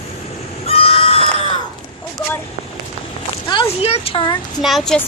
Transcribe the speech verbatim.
Ah! Oh God. Now it's your turn. Now just